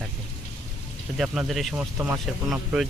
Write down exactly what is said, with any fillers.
থাকে। যদি আপনাদের এই সমস্ত মাছের পোনা প্রয়োজন